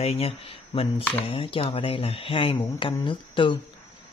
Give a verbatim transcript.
Đây nha, mình sẽ cho vào đây là hai muỗng canh nước tương.